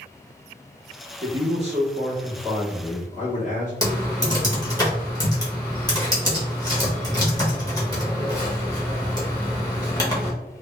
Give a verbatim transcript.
If he was so far confined to me, I would ask him.